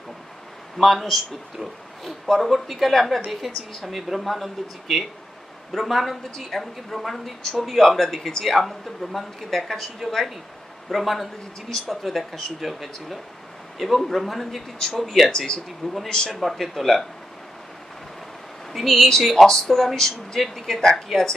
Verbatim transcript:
मानुष पुत्र परवर्तीकाले आमरा देखेছি स्वामी ब्रह्मानंद जी के ब्रह्मानंद जी एमनकि ब्रह्मानंदी छबिও আমরা দেখেছি আমাদের তো ব্রহ্মানন্দকে দেখার সুযোগ হয়নি ব্রহ্মানন্দ जी জিনিসপত্র দেখার সুযোগ হয়েছিল এবং ব্রহ্মানন্দ একটি ছবি আছে সেটি ভুবনেশ্বর মঠে তোলা তিনি সেই অস্তগামী সূর্যের দিকে তাকিয়ে আছেন